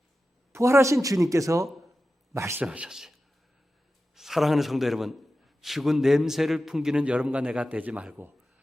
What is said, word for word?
부활하신 주님께서 말씀하셨어요. 사랑하는 성도 여러분, 죽은 냄새를 풍기는 여러분과 내가 되지 말고